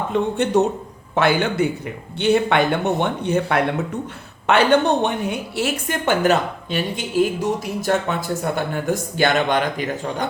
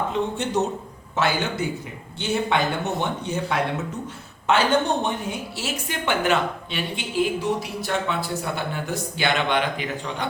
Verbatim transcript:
आप लोगों के दो पाइलम देख रहे हो, ये है पाइल नंबर वन, ये है pile number two. Pile number one है एक से पंद्रह, यानी कि एक दो तीन चार पाँच छः सात आठ नौ दस ग्यारह बारह तेरह चौदह